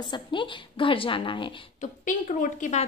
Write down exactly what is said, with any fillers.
अपने घर जाना है। तो पिंक रोड के बाद